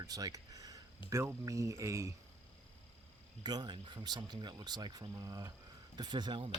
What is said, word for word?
It's like, build me a gun from something that looks like from uh, The Fifth Element.